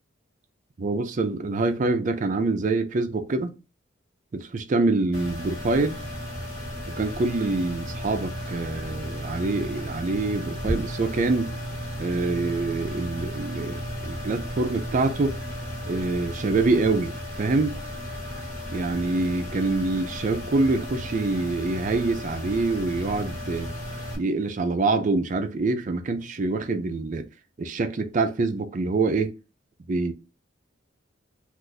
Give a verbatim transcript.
هو بص ال- الهاي فايف ده كان عامل زي فيسبوك كده، بتخش تعمل بروفايل، وكان كل اصحابك آه، عليه عليه بروفايل. بس هو كان آه، ال- ال- البلاتفورم بتاعته آه، شبابي قوي، فاهم؟ يعني كان الشباب كله يخش ي- يهيس عليه ويقعد يقلش على بعضه ومش عارف ايه. فما كانش واخد ال- الشكل بتاع الفيسبوك اللي هو ايه.